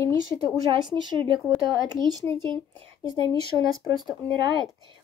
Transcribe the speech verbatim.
Миша это ужаснейший, для кого-то отличный день. Не знаю, Миша у нас просто умирает.